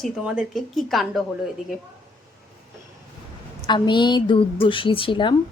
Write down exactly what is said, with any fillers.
তোমাদেরকে কি কাণ্ড হলো এদিকে। আমি দুধ বসিয়েছিলাম,